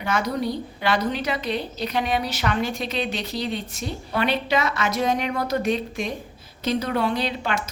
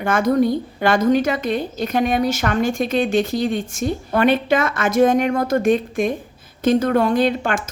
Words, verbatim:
রাঁধুনি রাঁধুনিটাকে এখানে আমি সামনে থেকে দেখিয়ে দিচ্ছি। অনেকটা আজওয়ানের মতো দেখতে, কিন্তু রঙের পার্থক্য